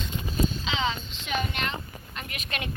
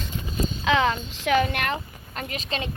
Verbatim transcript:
Um, so now I'm just going to